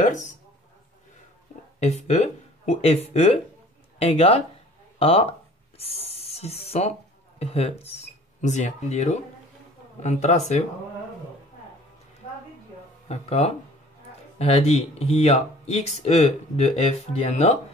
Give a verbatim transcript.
F E, où F E égale à six cents Hertz. مزيان نديرو نطراسيو هكا. هادي هي إكس أو دو إف ديالنا.